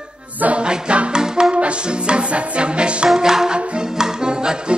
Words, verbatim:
Zo aj tam vašu senzácia meška.